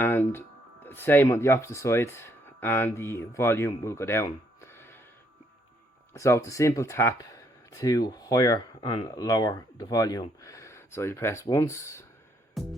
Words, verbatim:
and same on the opposite side, and the volume will go down. So it's a simple tap to higher and lower the volume. So you press once,